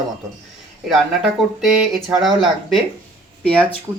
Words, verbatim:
মতন। এই রান্নাটা করতে এছাড়াও লাগবে পেঁয়াজ কুচি,